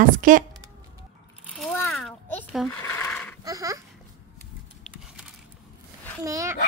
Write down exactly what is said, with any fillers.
basket. Wow, it's... Go. Uh-huh. Mẹ.